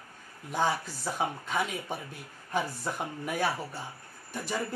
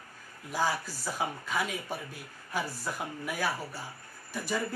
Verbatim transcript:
लाख जख्म खाने पर भी हर जख्म नया होगा। तजर्बे